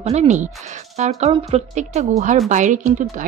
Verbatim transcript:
মানে নেই, তার কারণ প্রত্যেকটা গুহার বাইরে কিন্তু